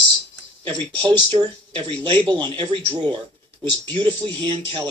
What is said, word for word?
every poster, every label on every drawer was beautifully hand-calibrated.